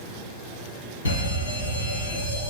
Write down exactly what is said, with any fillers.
(no speech)